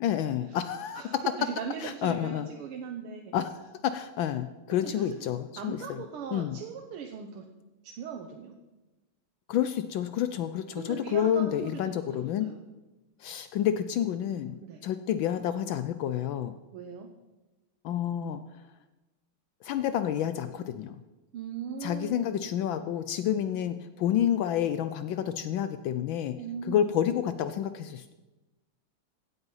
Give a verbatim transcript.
예예. 남미는 친구가 어어어. 친구긴 한데. 예. 그런 친구 그래서 있죠. 친구 있어요. 남자보다 음. 친구들이 저는 더 중요하거든요. 그럴 수 있죠. 그렇죠, 그렇죠. 저도 저도 미안하다는 그러는데 소리 못 일반적으로는. 들었어요. 근데 그 친구는 네. 절대 미안하다고 하지 않을 거예요. 왜요? 어 상대방을 이해하지 않거든요. 자기 음. 생각이 중요하고 지금 있는 본인과의 이런 관계가 더 중요하기 때문에 그걸 음. 버리고 갔다고 생각했을 수